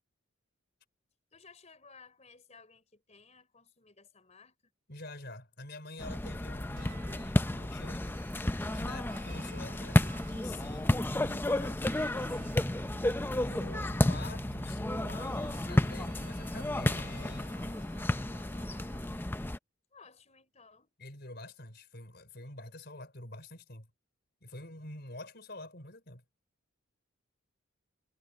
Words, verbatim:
Tu já chegou a conhecer alguém que tenha consumido essa marca? Já, já. A minha mãe, ela teve um e na época Ótimo, então. ele durou bastante. Foi, um- foi um baita celular que durou bastante tempo. E foi um, um ótimo celular por muito tempo.